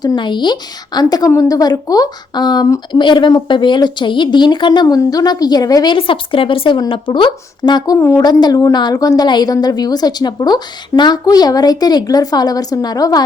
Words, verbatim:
వస్తున్నాయి. అంతకు ముందు వరకు ఇరవై ముప్పై వేలు వచ్చాయి. దీనికన్నా ముందు నాకు ఇరవై వేలు సబ్స్క్రైబర్సే ఉన్నప్పుడు నాకు మూడు వందలు నాలుగు వందలు ఐదు వందలు వ్యూస్ వచ్చినప్పుడు నాకు ఎవరైతే రెగ్యులర్ ఫాలోవర్స్ ఉన్నారో